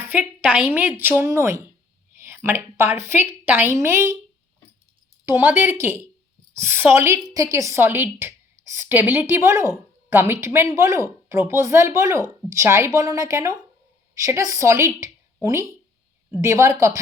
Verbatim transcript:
perfect টাইমের জন্যই, মানে পারফেক্ট টাইমেই তোমাদেরকে সলিড থেকে সলিড স্টেবিলিটি বলো, কমিটমেন্ট বলো, প্রপোজাল বলো, যাই বলো না কেন সেটা সলিড উনি দেওয়ার কথা